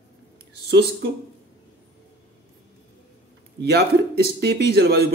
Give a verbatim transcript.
शुष्क या फिर स्टेपी जलवायु